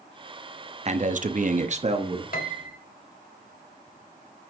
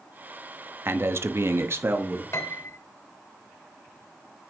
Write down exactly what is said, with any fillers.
And as to being expelled,